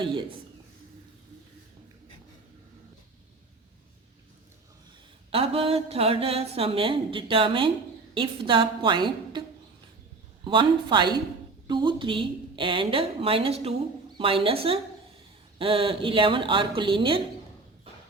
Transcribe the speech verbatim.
Yes. अब third सम में determine if the point one five to three and minus two minus eleven are collinear